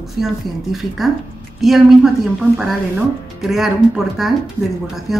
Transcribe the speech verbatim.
Científica y al mismo tiempo, en paralelo, crear un portal de divulgación